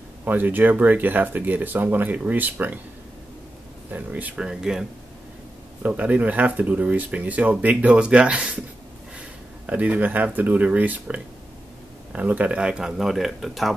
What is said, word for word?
Once you jailbreak, you have to get it. So I'm gonna hit respring, and respring again. Look, I didn't even have to do the respring. You see how big those got? I didn't even have to do the respring. And look at the icons. Now that the top